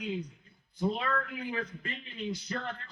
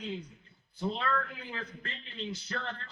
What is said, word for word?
flirting with being shut